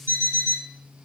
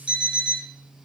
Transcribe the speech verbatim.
(no speech)